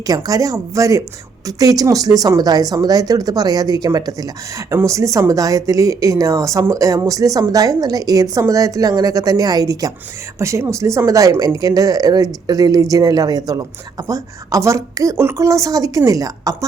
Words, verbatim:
കാര്യം അവർ പ്രത്യേകിച്ച് മുസ്ലിം സമുദായം സമുദായത്തെ എടുത്ത് പറയാതിരിക്കാൻ പറ്റത്തില്ല. മുസ്ലിം സമുദായത്തിൽ സമു മുസ്ലിം സമുദായം എന്നല്ല, ഏത് സമുദായത്തിലും അങ്ങനെയൊക്കെ തന്നെ ആയിരിക്കാം. പക്ഷേ മുസ്ലിം സമുദായം, എനിക്ക് എൻ്റെ റിലീജിയനല്ലേ അറിയത്തുള്ളൂ, അപ്പോൾ അവർക്ക് ഉൾക്കൊള്ളാൻ സാധിക്കുന്നില്ല. അപ്പം